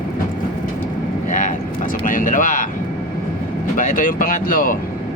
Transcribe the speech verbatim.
Yan, pasok na yung dalawa. Diba, ito yung pangatlo.